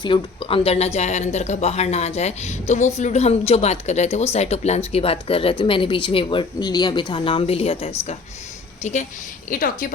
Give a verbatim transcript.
Fluid अंदर ना जाए और अंदर का बाहर ना आ जाए। तो वो फ्लूइड हम जो बात कर रहे थे वो साइटोप्लाज्म की बात कर रहे थे। मैंने बीच में वर्ड लिया भी था, नाम भी लिया था इसका, ठीक है। It occupy